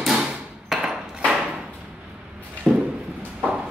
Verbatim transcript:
(no speech)